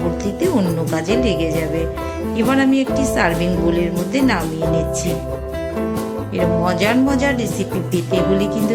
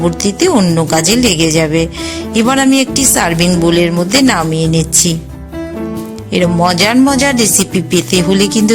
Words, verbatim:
পরবর্তীতে অন্য কাজে লেগে যাবে। এবার আমি একটি সার্ভিং বোলের মধ্যে নামিয়ে নিচ্ছি। এর মজার মজার রেসিপি পেতে হলে কিন্তু